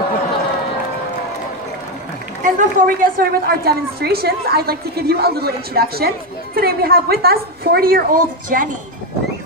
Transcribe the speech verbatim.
And before we get started with our demonstrations, I'd like to give you a little introduction. Today we have with us forty-year-old Jenny.